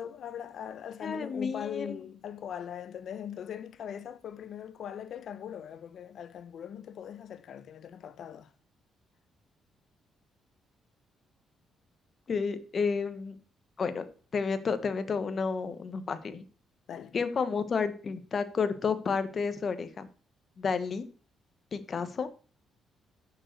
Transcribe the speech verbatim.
habla- al, al sangre Ay, le ocupa mira. al, al koala, ¿entendés? Entonces en mi cabeza fue primero el koala que el canguro, ¿verdad? Porque al canguro no te podés acercar, te mete una patada. Que, em, bueno, te meto, te meto uno, uno fácil. Dale. ¿Qué famoso artista cortó parte de su oreja? ¿Dalí, Picasso